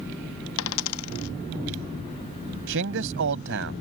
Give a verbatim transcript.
Chingus Old Town.